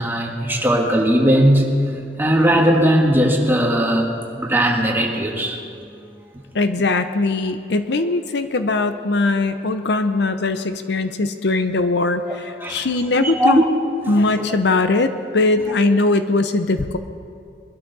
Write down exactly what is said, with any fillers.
uh, historical events uh, rather than just uh, grand narratives. Exactly. It made me think about my own grandmother's experiences during the war. She never talked much about it, but I know it was a difficult.